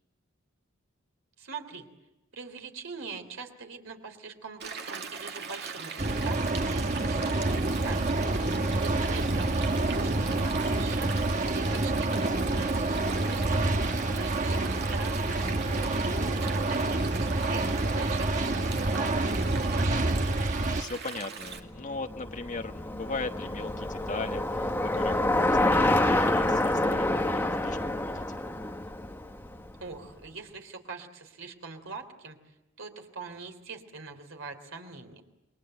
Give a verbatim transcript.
Смотри, преувеличение часто видно по слишком быстрым или же большим результатам. Все понятно. Ну вот, например, бывают ли мелкие детали, которые могут изменить слишком видите? Ох, если все кажется слишком гладким, то это вполне естественно вызывает сомнения.